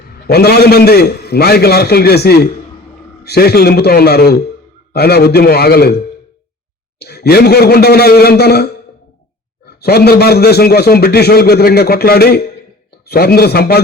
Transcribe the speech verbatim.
వందలాది మంది నాయకులు అరెస్టులు చేసి స్టేషన్లు నింపుతూ ఉన్నారు. అయినా ఉద్యమం ఆగలేదు. ఏం కోరుకుంటా ఉన్నారు వీరంతా? స్వతంత్ర భారతదేశం కోసం బ్రిటిష్ వాళ్ళకి వ్యతిరేకంగా కొట్లాడి స్వాతంత్రం సంపాదించి